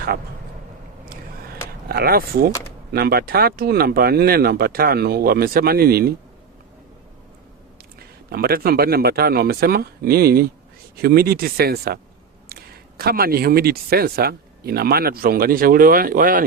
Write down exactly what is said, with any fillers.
hapa. Alafu namba tatu, namba nne, namba tano wamesema nini nini? Namba tatu, namba nne, namba tano wamesema nini nini? Humidity sensor. Kama ni humidity sensor, ina maana tutaunganisha ule waya